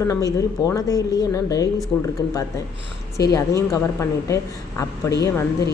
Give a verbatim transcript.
நம்ம இதுவரையும் போனதே இல்லையே, என்ன டிரைவிங் ஸ்கூல் இருக்குதுன்னு பார்த்தேன். சரி அதையும் கவர் பண்ணிவிட்டு அப்படியே வந்து